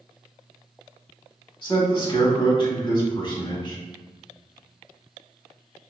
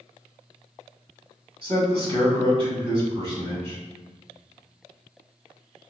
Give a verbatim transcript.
said the Scarecrow to his personage.